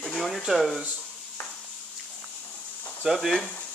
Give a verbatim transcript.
Keeping you on your toes. What's up, dude?